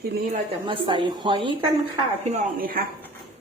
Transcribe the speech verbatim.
ทีนี้เราจะมาใส่หอยกันค่ะพี่น้องนี่ค่ะ